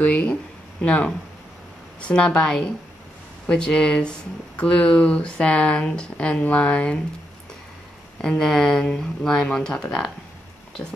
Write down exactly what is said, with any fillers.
no, Sanabai, which is glue, sand, and lime, and then lime on top of that.